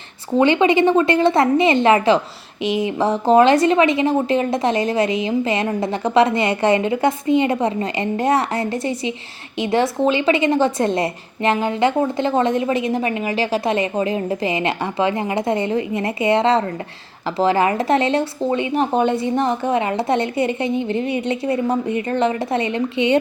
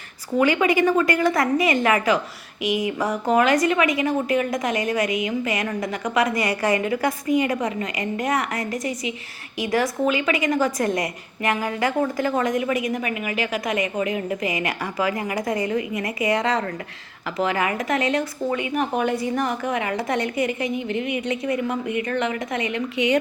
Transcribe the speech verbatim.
സ്കൂളിൽ പഠിക്കുന്ന കുട്ടികൾ തന്നെയല്ല കേട്ടോ, ഈ കോളേജിൽ പഠിക്കുന്ന കുട്ടികളുടെ തലയിൽ വരെയും പേനുണ്ടെന്നൊക്കെ പറഞ്ഞേക്കാം. എൻ്റെ ഒരു കസിനിയുടെ പറഞ്ഞു, എൻ്റെ എൻ്റെ ചേച്ചി ഇത് സ്കൂളിൽ പഠിക്കുന്ന കൊച്ചല്ലേ, ഞങ്ങളുടെ കൂട്ടത്തിൽ കോളേജിൽ പഠിക്കുന്ന പെണ്ണുങ്ങളുടെയൊക്കെ തലയിൽ കൂടെ ഉണ്ട് പേന്, അപ്പോൾ ഞങ്ങളുടെ തലയിൽ ഇങ്ങനെ കയറാറുണ്ട്. അപ്പോൾ ഒരാളുടെ തലയിൽ സ്കൂളിൽ നിന്നോ കോളേജിൽ നിന്നോ ഒക്കെ ഒരാളുടെ തലയിൽ കയറി കഴിഞ്ഞ് ഇവർ വീട്ടിലേക്ക് വരുമ്പം വീട്ടിലുള്ളവരുടെ തലയിലും കയറി